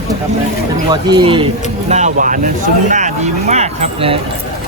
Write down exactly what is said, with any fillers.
นะครับนะเป็นวัวที่หน้าหวานนะซุ้มหน้าดีมากครับนะ